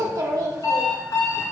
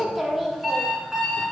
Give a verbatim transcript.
Story.